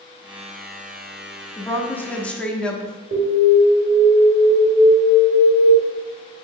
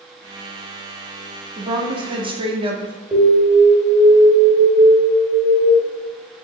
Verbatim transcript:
The broker said straightened up.